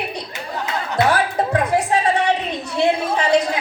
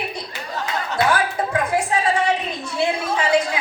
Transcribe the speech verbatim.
ದೊಡ್ಡ professor ಅದಾಳ್ರಿ engineering ಕಾಲೇಜ್ನ